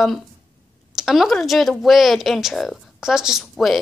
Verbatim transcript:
Um, I'm not going to do the weird intro, because that's just weird.